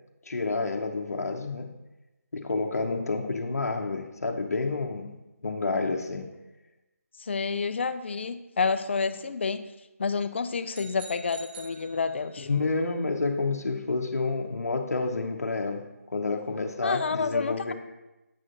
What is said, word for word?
tirar ela do vaso, né? E colocar num tronco de uma árvore, sabe? Bem num, num galho assim. Sei, eu já vi. Elas florescem bem, mas eu não consigo ser desapegada para me livrar delas. Não, mas é como se fosse um, um hotelzinho para ela. Quando ela começar a Ah, mas eu nunca desenvolver.